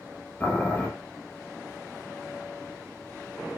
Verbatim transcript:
(no speech)